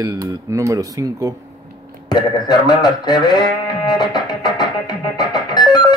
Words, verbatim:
El número cinco. Que se armen las chéveres.